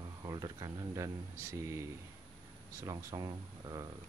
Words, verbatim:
holder kanan dan si selongsong uh,